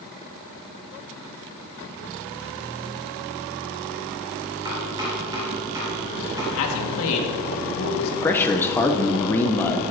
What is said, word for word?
Pressure is harder than marine mud.